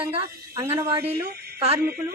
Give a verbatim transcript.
అంగన్వాడీలు కార్మికులు